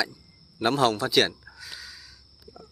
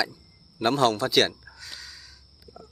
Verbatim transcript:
nấm hồng phát triển.